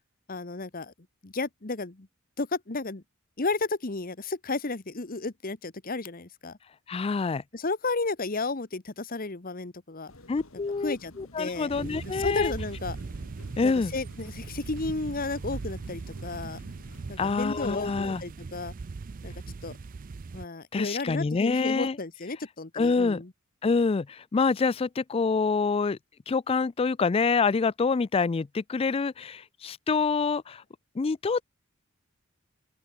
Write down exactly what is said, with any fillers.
あの、なんか、ギャなんか、どかなんか、言われた時に、なんか、すぐ返せなくて、うううってなっちゃう時あるじゃないですか。はい。その代わりなんか矢面に立たされる場面とかが、うなんか増えちゃっーん、なるほて、どね。なんかそうなるとなんかなんか、うん。せなんせ責任がなんか多くなったりとか、なんか面倒が多くなっああ。たりとか、なんかちょっと、まあ、色々あるなっ確かにていう風に思っね。たんですよね、ちょっとほんとに。ううん。ん。うん。まあ、じゃあ、そうやってこう、共感というかね、ありがとうみたいに言ってくれる人にと